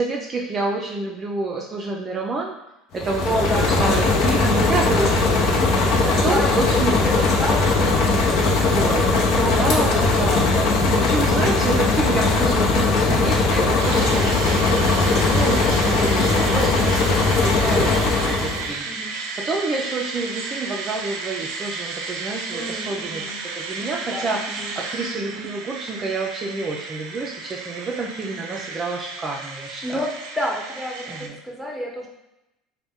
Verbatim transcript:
Советских я очень люблю "Служебный роман". Это вот О, я обожаю эту книгу. Я тоже люблю. Актёр очень известный. Вот. Да-да-да. Причём, знаете, этот фильм я вспомнила фильм "Бесконечный". Мгм. Потом я ещё очень люблю фильм "Вокзал для двоих". Тоже он такой, знаете, вот М. особенный какой-то для меня. Да. Хотя Мгм. актрису Людмилу Гурченко я вообще не очень люблю, если честно. Но в этом фильме она сыграла шикарно, я считаю. Ну да, вот я вот вы Мгм. сказали, я тоже